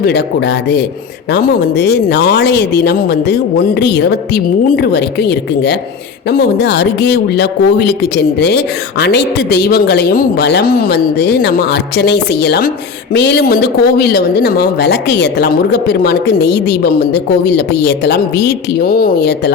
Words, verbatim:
விடக்கூடாது. நாம் வந்து நாளைய தினம் வந்து ஒன்று இருபத்தி மூன்று வரைக்கும் இருக்குங்க. நம்ம வந்து அருகே உள்ள கோவிலுக்கு சென்று அனைத்து தெய்வங்களையும் வலம் வந்து நம்ம அர்ச்சனை செய்யலாம். மேலும் வந்து கோவிலில் வந்து நம்ம விளக்கு ஏற்றலாம். முருகப்பெருமானுக்கு நெய் தீபம் வந்து கோவிலில் போய் ஏற்றலாம், வீட்லேயும் ஏற்றலாம்.